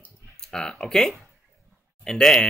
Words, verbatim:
Uh, okay, and then